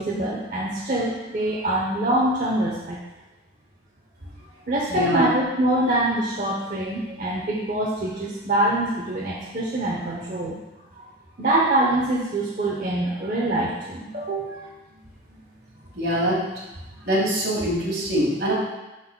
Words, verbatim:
visible and still they earn long-term respect. Respect Yeah. matters more than the short frame, and Big Boss teaches balance between expression and control. That balance is useful in real life too. Yeah, that that is so interesting. And